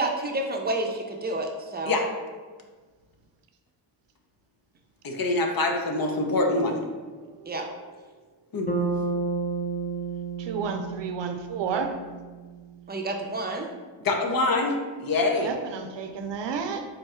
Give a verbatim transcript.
got two different ways you could do it, so. Yeah. It's getting that five is the most important one. Yeah. Mm-hmm. Two, one, three, one, four. Well, you got the one. Got the one. Yay. Yep, and I'm taking that.